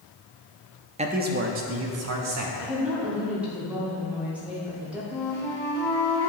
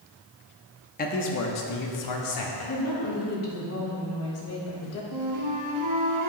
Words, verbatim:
At these words, the youth's heart sank. I have not alluded to the volume noise made by the devil.